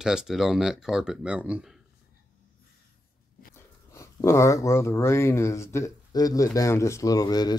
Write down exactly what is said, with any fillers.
test it on that carpet mountain. All right, well, the rain is, it lit down just a little bit. It